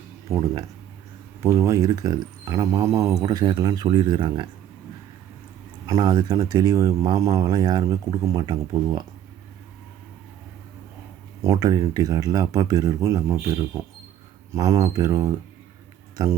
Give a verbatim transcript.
போடுங்க. பொதுவாக இருக்காது. ஆனால் மாமாவை கூட சேர்க்கலான்னு சொல்லியிருக்கிறாங்க. ஆனால் அதுக்கான தெளிவு மாமாவெல்லாம் யாருமே கொடுக்க மாட்டாங்க. பொதுவாக ஓட்டர் ஐடென்டி கார்டில் அப்பா பேர் இருக்கும், இல்லை அம்மா பேர் இருக்கும். மாமா பேரும் தங்க